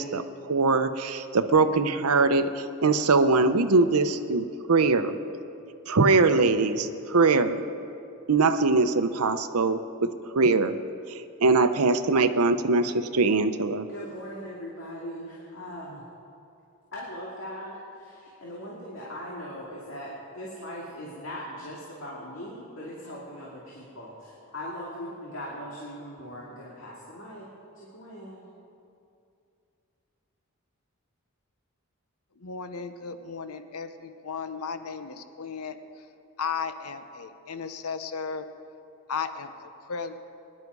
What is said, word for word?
the poor, the brokenhearted, and so on. We do this through prayer. Prayer, ladies, prayer. Nothing is impossible with prayer. And I pass the mic on to my sister Angela. Good morning, everybody. Um, I love God. And the one thing that I know is that this life is not just about me, but it's helping other people. I love you and God loves you even more. I'm going to pass the mic to Gwen. Good morning, good morning, everyone. My name is Gwen. I am an intercessor. I am a prayer